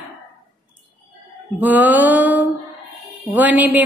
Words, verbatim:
ભ વને બે